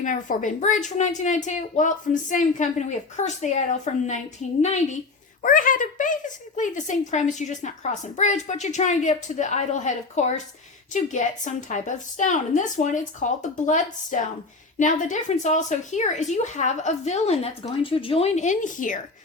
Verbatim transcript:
Remember Forbidden Bridge from nineteen ninety-two? Well, from the same company, we have Curse the Idol from nineteen ninety, where it had basically the same premise. You're just not crossing a bridge, but you're trying to get up to the idol head, of course, to get some type of stone. And this one, it's called the Bloodstone. Now, the difference also here is you have a villain that's going to join in here.